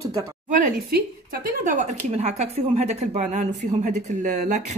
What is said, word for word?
تقطعوا. فوالا لي في تعطينا دوائر كي من هكاك فيهم هذاك البنان وفيهم هذاك لاكريم